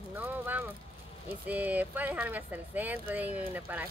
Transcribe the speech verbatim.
No, vamos. Y se fue a dejarme hasta el centro, de ahí me vine para acá.